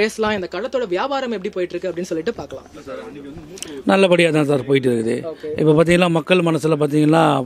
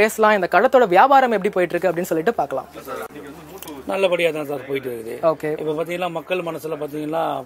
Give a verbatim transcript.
பேசலாம். இந்த கடத்தோட வியாபாரம் எப்படி போயிட்டு இருக்கு அப்படின்னு சொல்லிட்டு பார்க்கலாம். நல்லபடியா தான் சார் போயிட்டு இருக்குது. இப்ப பாத்தீங்கன்னா மக்கள் மனசுல பாத்தீங்கன்னா